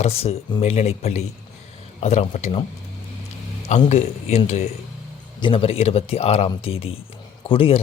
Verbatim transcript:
அரசு மேல்நிலைப்பள்ளி அதிராம்பட்டினம். அங்கு இன்று ஜனவரி இருபத்தி ஆறாம் தேதி குடியரசு